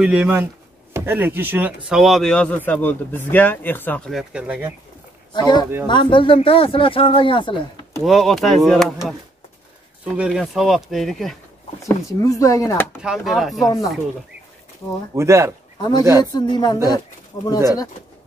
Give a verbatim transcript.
O'ylayman, lekin shu savobi yozilsa bo'ldi. Bizga ehson qilayotganlarga savobi yozilsa. Men bildim-da, sizlar chang'angansizlar. Vo, otangizga rahmat. Suv bergan savob deydi-ku. Siz muzdagina kam berasiz suvni. O'dar. Hammaga yetsin deyman-da, obunachilar.